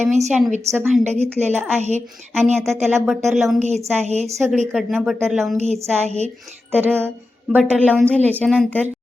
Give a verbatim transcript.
मी सँडविचचं भांडं घेतलेलं आहे आणि आता त्याला बटर लावून घ्यायचं आहे, सगळीकडनं बटर लावून घ्यायचं आहे। तर बटर लावून झाल्याच्या नंतर